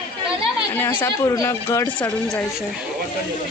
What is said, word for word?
आणि असा पूर्ण गड चढून जायचं आहे.